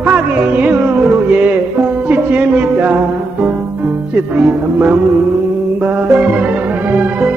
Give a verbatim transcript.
ဖခင်ရင်တို့ရဲ့ချစ်ချင်းမြတ်တာချစ်သည်အမှန်ပါ